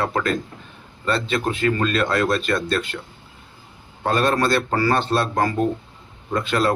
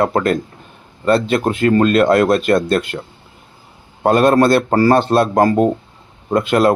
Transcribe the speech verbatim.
पटेल, राज्य कृषी मूल्य आयोगाचे अध्यक्ष. पालघरमध्ये पन्नास लाख बांबू वृक्ष